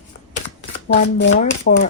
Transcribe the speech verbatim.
One more for